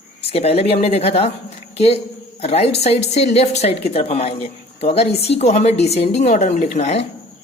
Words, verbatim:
इसके पहले भी हमने देखा था कि राइट साइड से लेफ्ट साइड की तरफ हम आएंगे, तो अगर इसी को हमें डिसेंडिंग ऑर्डर में लिखना है